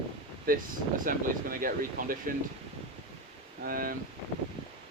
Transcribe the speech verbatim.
this assembly is going to get reconditioned. Um,